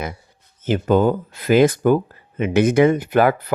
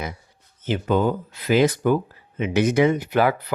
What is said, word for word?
இப்போது Facebook digital platform